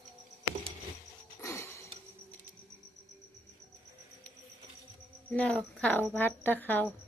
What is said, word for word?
নাও খাও, ভাতটা খাও।